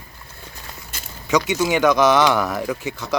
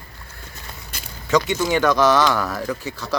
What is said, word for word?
벽기둥에다가 이렇게 가까